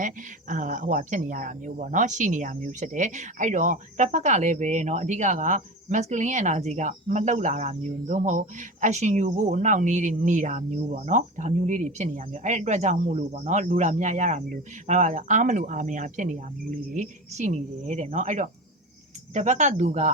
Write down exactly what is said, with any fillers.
အာဟိုဟာဖြစ်နေရတာမျိုးပေါ့နော်ရှိနေရမျိုးဖြစ်တယ်အဲ့တော့တစ်ဖက်ကလည်းပဲเนาะအဓိကက masculine energy ကမလှုပ်လာတာမျိုးသို့မဟုတ် action ယူဖို့နှောက်နေနေတာမျိုးပေါ့နော်ဒါမျိုးလေးတွေဖြစ်နေရမျိုးအဲ့အတွက်ကြောင့်မို့လို့ပေါ့နော်လူတာမြရတာမလို့အဲ့ဒါအားမလို့အားမရဖြစ်နေတာမျိုးလေးတွေရှိနေတယ်တဲ့เนาะအဲ့တော့တစ်ဖက်ကသူက